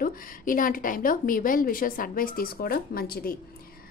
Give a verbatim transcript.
ఇలాంటి టైంలో మీ well wishers advice తీసుకోవడం మంచిది.